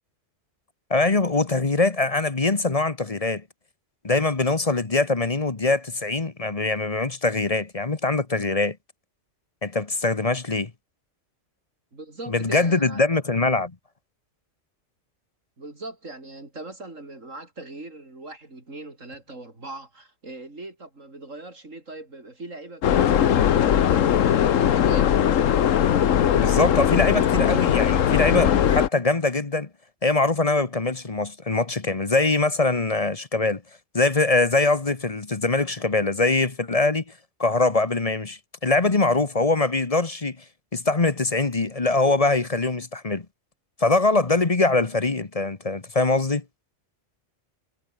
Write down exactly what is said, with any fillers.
ايوه، وتغييرات، انا بينسى ان هو عنده تغييرات. دايما بنوصل للدقيقه تمانين والدقيقه تسعين ما بي- ما بيعملش تغييرات. يا عم انت عندك تغييرات، انت ما بتستخدمهاش ليه؟ بالظبط كده بتجدد يعني. الدم في الملعب. بالظبط يعني انت مثلا لما يبقى معاك تغيير واحد واثنين وثلاثة واربعة، إيه ليه طب ما بتغيرش ليه؟ طيب بيبقى في لعيبة كويسة عشان تغير. بالظبط. اه، في لعيبه كتير قوي، يعني في لعيبه حتى جامده جدا، هي معروفه انها ما بتكملش الماتش الماتش كامل، زي مثلا آه، شيكابالا. زي في آه، زي قصدي في ال- في الزمالك شيكابالا، زي في الاهلي كهربا قبل ما يمشي. اللعيبه دي معروفه هو ما بيقدرش يستحمل ال تسعين دقيقه، لا هو بقى هيخليهم يستحملوا. فده غلط، ده اللي بيجي على الفريق. انت انت انت فاهم قصدي؟